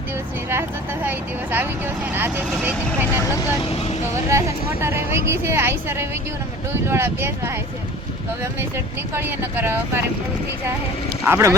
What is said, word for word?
દિવસની રાહ જોતા હતા એ દિવસ આવી ગયો છે. આજે છે જયદીપ ભાઈના લગ્ન. તો વરરાસન મોટરે વહી ગઈ છે, આઈસરે વહી ગયું, અમે ટુ વ્હીલ વાળા બે જ વાહે છે. તો હવે અમે નીકળીએ નકર અમારે પૂરું થઈ જાય. આપણે